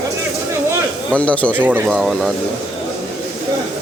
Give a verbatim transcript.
પંદરસો સોળ માં આવવાનો આજે.